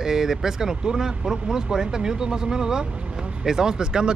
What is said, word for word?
eh, de pesca nocturna. Fueron como unos cuarenta minutos más o menos, ¿va? Más o menos. Estamos pescando